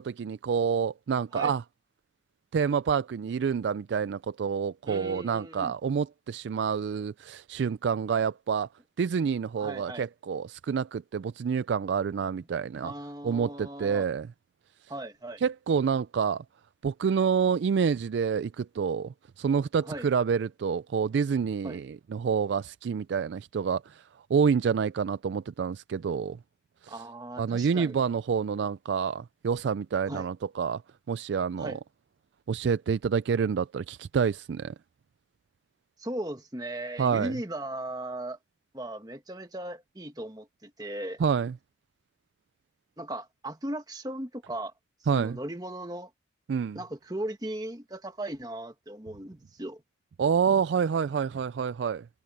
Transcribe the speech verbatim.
時にこうなんか、はい、あテーマパークにいるんだみたいなことをこうなんか思ってしまう瞬間がやっぱディズニーの方が結構少なくって没入感があるなみたいな思ってて、はいはい、結構なんか僕のイメージでいくとそのふたつ比べるとこうディズニーの方が好きみたいな人が多いんじゃないかなと思ってたんですけど、ああのユニバの方のなんか良さみたいなのとか、はい、もしあの、はい、教えていただけるんだったら聞きたいですね。そうですね、はい、ユニバはめちゃめちゃいいと思ってて、はい、なんかアトラクションとかその乗り物の、はい、なんかクオリティが高いなって思うんですよ。ああ、はいはいはいはいはいはい。